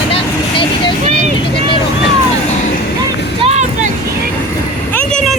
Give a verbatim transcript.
Maybe there's an engine in the middle.